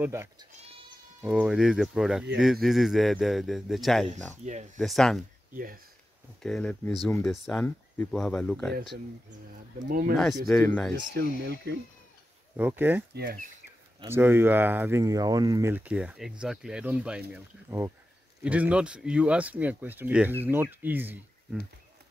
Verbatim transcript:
Product. Oh, this is the product. Yes. This, this is the, the, the, the child yes. now. Yes. The son. Yes. Okay, let me zoom the sun. People have a look yes, at. And, uh, at the moment, nice, very still, nice. You're still milking. Okay. Yes. And so you are having your own milk here. Exactly. I don't buy milk. Okay. It okay. is not. You asked me a question. It yeah. is not easy mm.